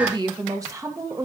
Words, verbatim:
Be of a most humble